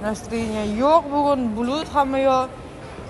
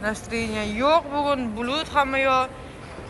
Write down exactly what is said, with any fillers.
Nasriye yok bugün, bulut hamıyor.